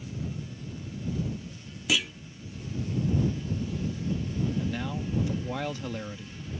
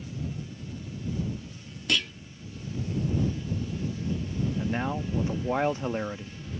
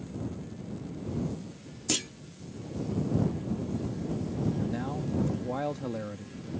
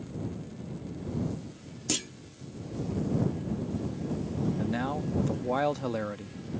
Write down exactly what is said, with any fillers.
And now, with a wild hilarity,